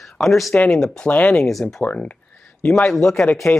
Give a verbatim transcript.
Understanding the planning is important. You might look at a case